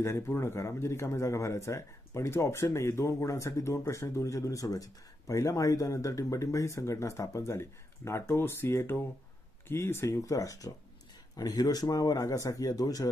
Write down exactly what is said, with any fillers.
विधाने पूर्ण करा म्हणजे रिकाम्या जागा भरायचा आहे, पण इथे ऑप्शन नाहीये. दोन गुणांसाठी दोन प्रश्न दोन्हीच्या दोन्ही सोडवायचे. पहिल्या महायुद्धानंतर टिंबटिंब ही संघटना स्थापन झाली. नाटो, सिएटो की संयुक्त राष्ट्र. आणि हिरोशिमा व नागासाकी या दोन शहर